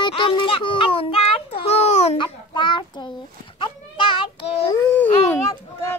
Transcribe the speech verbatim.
তুমি শুন শুন